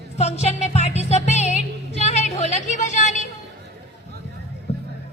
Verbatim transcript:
Function में participate चाहे ढोलक ही बजानी हो।